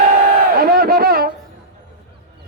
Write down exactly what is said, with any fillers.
আমার বাবা